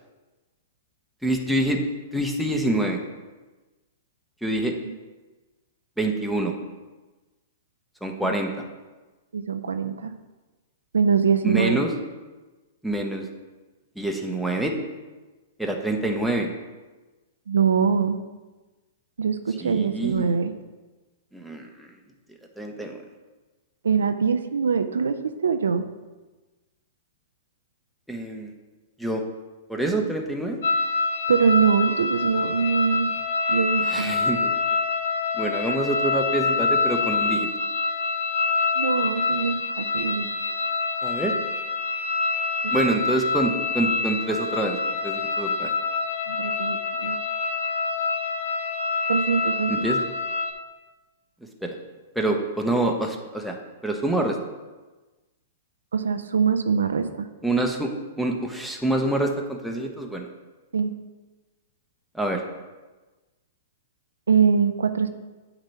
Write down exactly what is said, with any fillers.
Tú, yo dije, tú dijiste diecinueve. Yo dije veintiuno. Son cuarenta. Y son cuarenta. Menos diecinueve. Menos, menos diecinueve. Era treinta y nueve. No. Yo escuché sí. diecinueve. Mm, era treinta y nueve. Era diecinueve. ¿Tú lo dijiste o yo? Eh, yo. ¿Por eso treinta y nueve? Pero no, entonces no. no Ay, no. Bueno, hagamos otro rápido desempate, pero con un dígito. No, eso es muy fácil. A ver. Bueno, entonces con, con, con tres otra vez. Con tres dígitos otra vez. trescientos. Empieza. Espera. Pero, o no, o, o sea, pero suma o resta. O sea, suma, suma, resta. Una su, un, uf, suma, suma, resta con tres dígitos, bueno. Sí. A ver. Eh, cuatro,